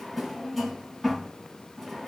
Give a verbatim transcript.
(no speech)